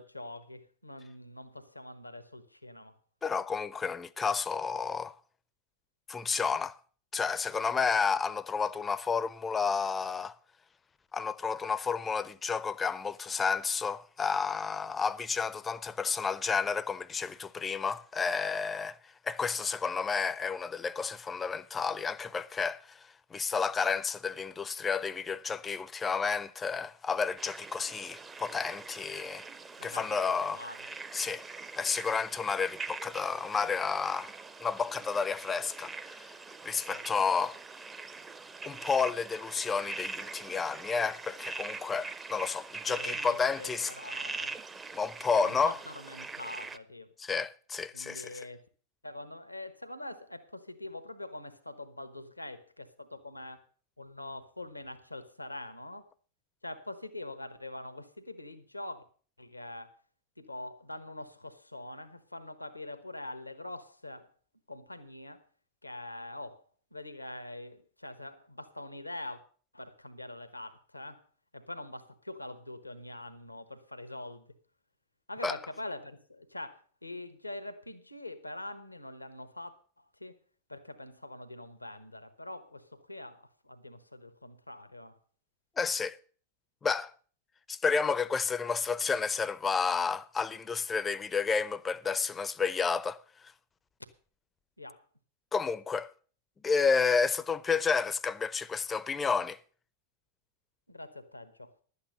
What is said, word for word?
giochi, non, non possiamo andare sul cinema. Però comunque in ogni caso funziona. Cioè, secondo me hanno trovato una formula, hanno trovato una formula di gioco che ha molto senso, ha ha avvicinato tante persone al genere, come dicevi tu prima, e, e questo secondo me è una delle cose fondamentali, anche perché, vista la carenza dell'industria dei videogiochi ultimamente, avere giochi così potenti che fanno... sì, è sicuramente un'aria di boccata, un'aria, una boccata d'aria fresca rispetto un po' alle delusioni degli ultimi anni, eh? Perché comunque, non lo so, i giochi potenti s- un po', no? Sì, sì, sì, sì, sì. Quindi secondo, eh, secondo me è positivo proprio come è stato Baldur's Gate, che è stato come un uh, fulmine a ciel sereno, no? Cioè è positivo che arrivano questi tipi di giochi che tipo danno uno scossone e fanno capire pure alle grosse compagnie che, oh, vedi che cioè, se basta un'idea per cambiare le carte, eh, e poi non basta più Call of Duty ogni anno per fare i soldi. Anche Beh, perché poi le pers- cioè, i J R P G per anni non li hanno fatti perché pensavano di non vendere, però questo qui ha, ha dimostrato il contrario. eh sì. Beh, speriamo che questa dimostrazione serva all'industria dei videogame per darsi una svegliata. Yeah. Comunque, eh, è stato un piacere scambiarci queste opinioni. Grazie a te, Gio.